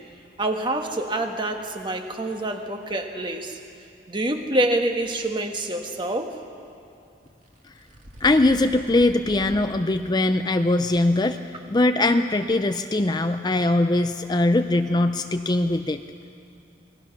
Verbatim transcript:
I'll have to add that to my concert bucket list. Do you play any instruments yourself? I used to play the piano a bit when I was younger, but I'm pretty rusty now. I always uh, regret not sticking with it.